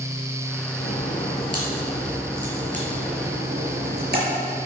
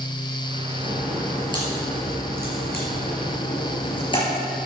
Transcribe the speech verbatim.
(no speech)